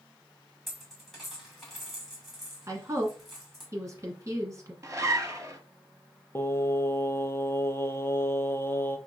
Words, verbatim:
I hope he was confused. Oh.